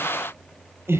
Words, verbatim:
(no speech)